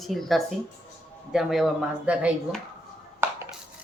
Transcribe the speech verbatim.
ছিলতাছি, জামাই আবার মাছ দেখাইব।